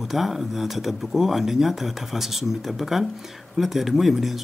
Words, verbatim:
ቦታ ተጠብቆ አንደኛ ተፋሰሱ ይጠበቃል ሁለተኛ ደግሞ የመድኃኒት